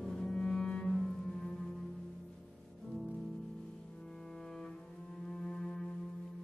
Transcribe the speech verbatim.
(no speech)